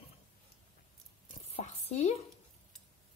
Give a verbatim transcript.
farcir.